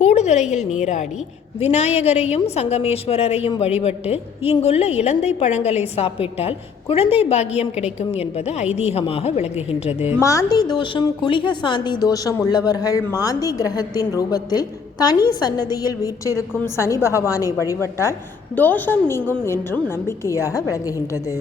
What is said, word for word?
கூடுதுறையில் நீராடி விநாயகரையும் சங்கமேஸ்வரரையும் வழிபட்டு இங்குள்ள இலந்தை பழங்களை சாப்பிட்டால் குழந்தை பாக்கியம் கிடைக்கும் என்பது ஐதீகமாக விளங்குகின்றது. மாந்தி தோஷம், குளிக சாந்தி தோஷம் உள்ளவர்கள் மாந்தி கிரகத்தின் ரூபத்தில் தனி சன்னதியில் வீற்றிருக்கும் சனி பகவானை வழிபட்டால் தோஷம் நீங்கும் என்றும் நம்பிக்கையாக விளங்குகின்றது.